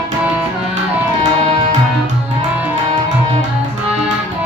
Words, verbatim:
(no speech)